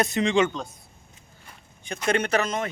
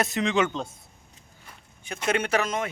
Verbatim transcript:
Simi gold plus. शेतकरी मित्रांनो,